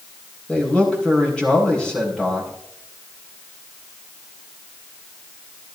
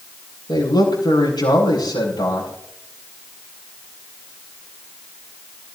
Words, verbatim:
"They look very jolly," said Dot.